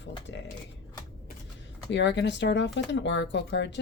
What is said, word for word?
Day. We are going to start off with an oracle card.